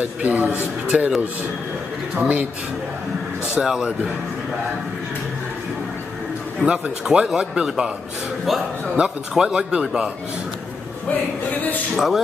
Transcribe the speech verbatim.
Peas, potatoes, meat, salad. Nothing's quite like Billy Bob's. What? Nothing's quite like Billy Bob's. Wait, look at this shit.